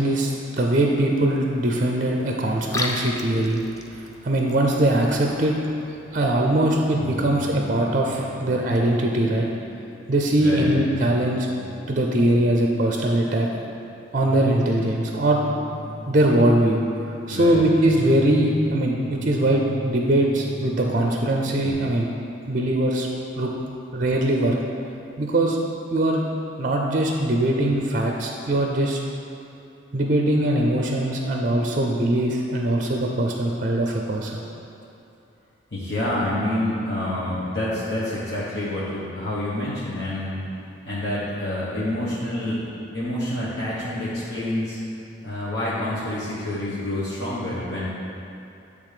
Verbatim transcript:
is the way people defended a conspiracy theory. I mean, once they accept it, I almost it becomes a part of their identity, right? They see any challenge to the theory as a personal attack on their intelligence or their worldview. So, which is very, I mean, which is why debates with the conspiracy, I mean, believers look rarely work because you are not just debating facts, you are just debating an emotions and also belief and also the personal pride of a person. Yeah, I mean uh, that's that's exactly what you, how you mentioned, and and that uh, emotional emotional attachment explains uh, why conspiracy theories grow stronger when